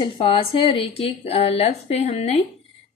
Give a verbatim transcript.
अल्फाज है और एक एक लफ्ज़ पे हमने